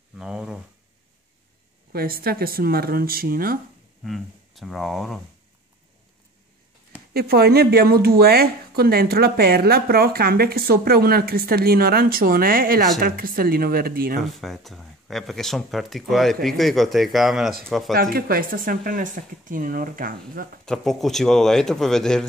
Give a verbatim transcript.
oro. Questa che è sul marroncino. Mm, sembra oro. E poi ne abbiamo due con dentro la perla, però cambia che sopra una al cristallino arancione e l'altra sì. al cristallino verdino. Perfetto, eh, perché sono particolari, okay. piccoli, con la telecamera si fa fatica. Anche questa sempre nel sacchettino in organza. Tra poco ci vado dentro per vedere